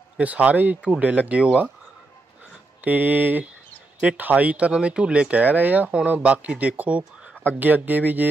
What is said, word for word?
ਇਹ ਸਾਰੇ ਝੂਲੇ ਲੱਗੇ ਹੋ ਆ ਤੇ ਇਹ ਅਠਾਈ ਤਰ੍ਹਾਂ ਦੇ ਝੂਲੇ ਕਹਿ ਰਹੇ ਆ। ਹੁਣ ਬਾਕੀ ਦੇਖੋ ਅੱਗੇ ਅੱਗੇ ਵੀ ਜੇ